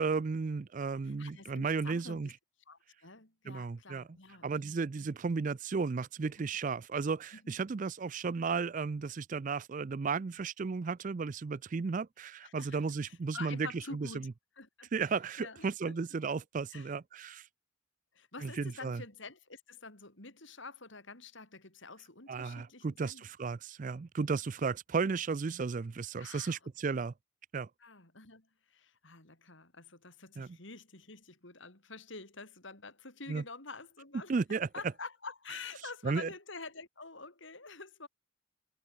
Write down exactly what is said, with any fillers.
ähm, ähm, Ach, das äh, sind ganz Mayonnaise andere und Geschmacksrichtungen, gell? Ja, genau, klar, ja. ja. Aber diese diese Kombination macht's wirklich scharf. Also, ich hatte das auch schon mal, ähm, dass ich danach, äh, 'ne Magenverstimmung hatte, weil ich's übertrieben habe. Also, da muss ich muss War man einfach wirklich zu 'n gut. bisschen ja, Ja. muss man 'n bisschen aufpassen, ja. Was Auf ist jeden das dann für Fall. 'n Senf? Ist das dann so mittelscharf oder ganz stark? Da gibt's ja auch so Ah, unterschiedlichen gut, dass du Senf. fragst, ja. Gut, dass du fragst. Polnischer süßer Senf ist das. Das ist 'n Ah, okay. spezieller, ja. Ah, aha. Ah, lecker. Also, das hört Ja. sich richtig, richtig gut an. Verstehe ich, dass du dann da zu viel Ja. genommen hast und dann Ja. dass man dann hinterher denkt: „Oh, okay, es war“